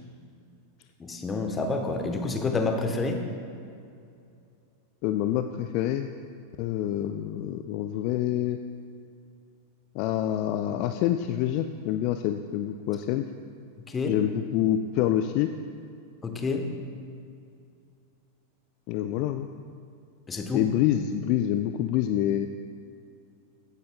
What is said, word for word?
Mais sinon, ça va quoi. Et du coup, c'est quoi ta map préférée? Euh, ma map préférée, euh, en vrai, à Ascent, si je veux dire. J'aime bien Ascent. J'aime beaucoup Ascent. Ok, J'aime beaucoup Pearl aussi. ok. Et Euh, voilà, hein. c'est Et tout? Breeze, Breeze, j'aime beaucoup Breeze, mais